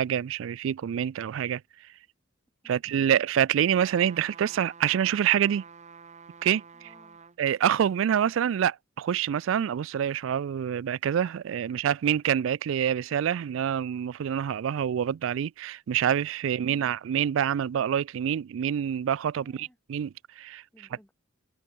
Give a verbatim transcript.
حاجة مش عارف ايه كومنت او حاجة، فتل... فتلاقيني مثلا ايه دخلت بس عشان اشوف الحاجة دي. اوكي. آه، اخرج منها مثلا لا اخش مثلا ابص الاقي شعار بقى كذا، آه، مش عارف مين كان بعت لي رسالة ان انا المفروض ان انا هقراها وارد عليه، مش عارف مين ع... مين بقى عمل بقى لايك لمين، مين بقى خطب مين مين.